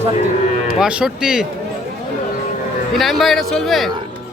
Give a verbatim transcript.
বাষট্টি। ইনাম ভাই এটা চলবে?